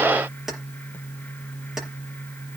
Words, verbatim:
(no speech)